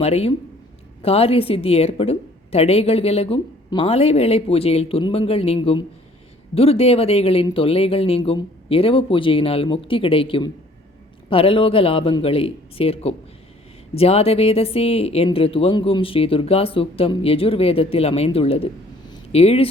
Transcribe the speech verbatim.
மறையும், காரிய சித்தி ஏற்படும், தடைகள் விலகும், மாலை வேளை பூஜையில் துன்பங்கள் நீங்கும், துர்தேவதைகளின் தொல்லைகள் நீங்கும், இரவு பூஜையினால் முக்தி கிடைக்கும், பரலோக லாபங்களை சேர்க்கும். ஜாதவேதசே என்று துவங்கும் ஸ்ரீ துர்கா சூக்தம் யஜுர்வேதத்தில் அமைந்துள்ளது. ஏழு